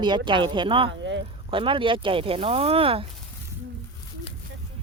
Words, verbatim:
เหลียใจแท้เนาะข่อยมาเหลียใจแท้เนาะ